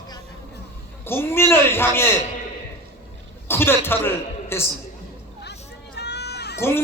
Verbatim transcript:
국민을 향해 쿠데타를 했습니다.